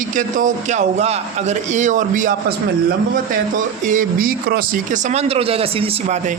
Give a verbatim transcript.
ठीक है, तो क्या होगा, अगर ए और बी आपस में लंबवत है तो ए बी क्रॉस सी के समांतर हो जाएगा, सीधी सी बात है।